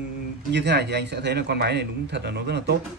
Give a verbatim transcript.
như thế này thì anh sẽ thấy là con máy này đúng thật là nó rất là tốt.